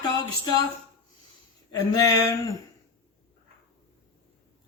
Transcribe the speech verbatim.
dog stuff, and then